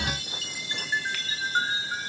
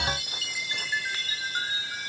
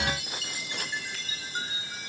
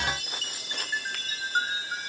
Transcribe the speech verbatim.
(no speech)